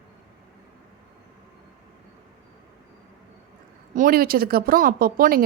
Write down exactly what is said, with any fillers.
மூடி வச்சதுக்கப்புறம் அப்பப்போ நீங்கள்